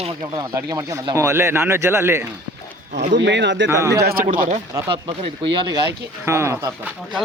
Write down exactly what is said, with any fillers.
ಅಡಿಗೆ ಮಾಡ್ಕೊಂಡು ಅಲ್ಲ ಅಲ್ಲೇ ನಾನ್ ವೆಜ್ ಎಲ್ಲ ಅಲ್ಲೇ ಅದು ಮೇನ್ ಆದ್ಯತೆ ಅಲ್ಲಿ ಜಾಸ್ತಿ ಕೊಡ್ತಾರೆ ರಥಾತ್ಮಕರು ಇದು ಕೊಯ್ಯಾಲಿಗೆ ಹಾಕಿ